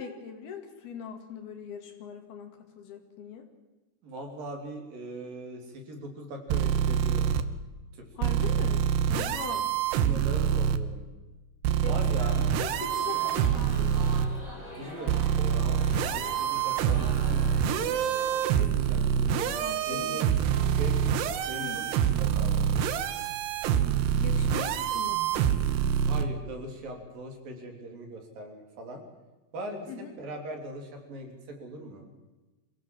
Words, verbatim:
Bekleyebiliyor ki suyun altında böyle yarışmalara falan katılacaktın ya. Vallahi bir e, sekiz dokuz dakika bekleyebiliyorum. Harbi mi? Var ya. Hayır, dalış yap, dalış becerilerimi göstermek falan. Bari biz hep beraber dalış yapmaya gitsek olur mu?